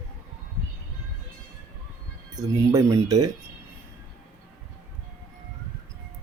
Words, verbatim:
இது மும்பை மின்ட்டு.